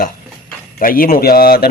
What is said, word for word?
Kay imo ya